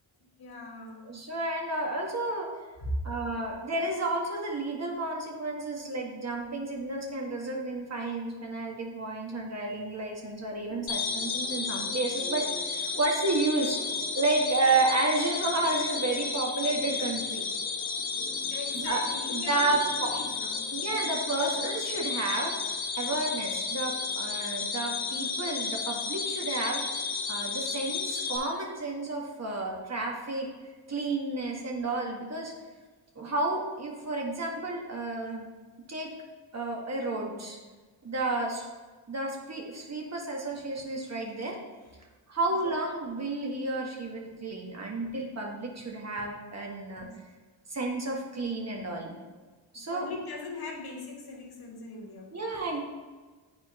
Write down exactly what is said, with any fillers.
Yeah, so and uh, also uh, there is also the legal consequences like jumping signals can result in fines, penalty points on driving license, or even suspensions in some places. But what's the use? Like uh, as you know, ours is very populated country. Uh, Exactly. We the cannot po- compete now. yeah, the persons should have awareness. The uh, the people, the public should have uh, the sense, common sense of uh, traffic, cleanness, and all. Because how, if for example, uh, take uh, a roads, the the spe- sweepers association is right there. How long will he or she will clean until public should have an uh, sense of clean and all? So Public doesn't have basic civic sense in India. yeah,